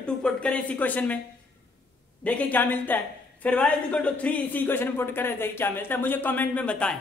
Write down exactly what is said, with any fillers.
To put करें इसी question में, देखें क्या मिलता है। फिर y is equal to three इसी क्वेश्चन में पुट करें, देखें क्या मिलता है। मुझे कमेंट में बताएं।